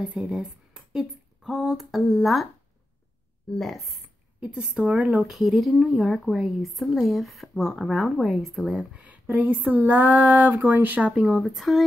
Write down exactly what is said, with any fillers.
I say this. It's called A Lot Less. It's a store located in New York where I used to live. Well, around where I used to live. But I used to love going shopping all the time.